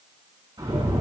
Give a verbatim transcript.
(no speech)